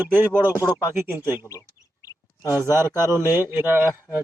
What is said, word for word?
বেশ বড় বড় পাখি কিন্তু এগুলো, যার কারণে এরা